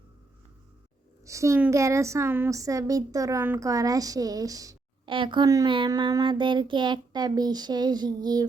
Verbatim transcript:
সিঙ্গারা সমস্যা বিতরণ করা শেষ। এখন ম্যাম আমাদেরকে একটা বিশেষ গিফট